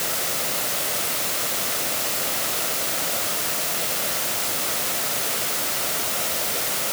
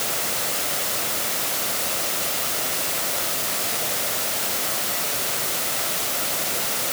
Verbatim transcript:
(no speech)